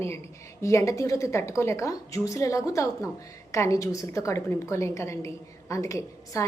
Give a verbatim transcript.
ఈ ఎండ తీవ్రత తట్టుకోలేక జ్యూసులు ఎలాగూ తాగుతున్నాం, కానీ జ్యూసులతో కడుపు నింపుకోలేం కదండి. అందుకే